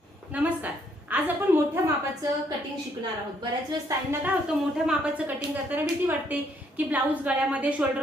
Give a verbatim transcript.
नमस्कार, आज आपण मोठ्या मापाचं कटिंग शिकणार आहोत। बऱ्याच वेळेस ताईंना काय होतं, मोठ्या मापाचं कटिंग करताना भीती वाटते की ब्लाऊज गळ्यामध्ये शोल्डर